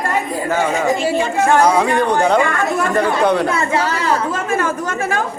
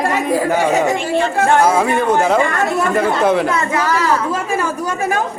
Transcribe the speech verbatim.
আমি দেবো, দাঁড়াও, চিন্তা করতে হবে না।